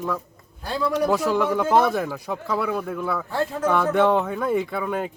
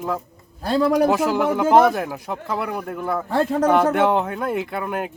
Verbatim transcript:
মশলাগুলো পাওয়া যায় না, সব খাবারের মধ্যে এগুলা দেওয়া হয় না, এই কারণে